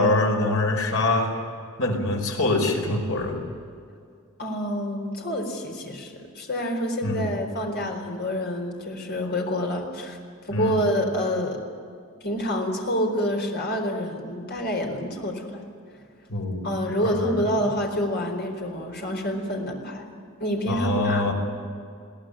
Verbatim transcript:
儿狼人杀，那你们凑得齐这么多人吗？嗯，凑得齐其实。虽然说现在嗯放假了，很多人就是回国了，不过嗯，呃，平常凑个十二个人，大概也能凑出来。哦，呃，如果凑不十二个人。到的话，就玩那种双身份的牌。你平常打吗？啊，